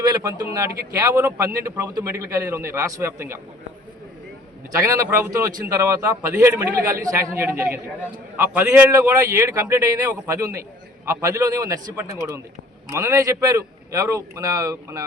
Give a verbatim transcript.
రెండు వేల పంతొమ్మిది నాటికి కేవలం పన్నెండు ప్రభుత్వ మెడికల్ కాలేజీలు ఉన్నాయి రాష్ట్ర వ్యాప్తంగా. జగనన్న ప్రభుత్వం వచ్చిన తర్వాత పదిహేడు మెడికల్ కాలేజీలు శాంక్షన్ చేయడం జరిగింది. ఆ పదిహేడులో కూడా ఏడు కంప్లీట్ అయినాయి, ఒక పది ఉన్నాయి. ఆ పదిలోనే నర్సీపట్నం కూడా ఉంది. మననే చెప్పారు ఎవరు మన మన